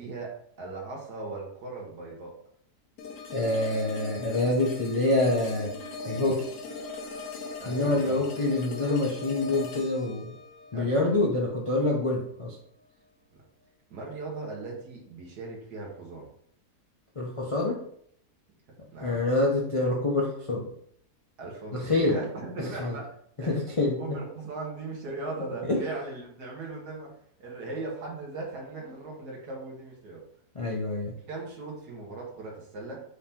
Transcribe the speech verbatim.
فيها العصا والكرة البيضاء؟ آه رياضة اللي هي الهوكي. أنواع الهوكي اللي بيفضلوا ماشيين دول كده وبلياردو، ده أنا كنت هقول لك جولف أصلا. ما الرياضة التي بيشارك فيها الحصان؟ الحصان؟ رياضة ركوب الحصان. الخيل. ركوب الحصان دي مش رياضة، ده الفعل اللي بنعمله، إنما هي في حد ذاتها إن إحنا نروح نركبه دي مش رياضة. أيوه أيوه. كم شوط في مباراة كرة السلة؟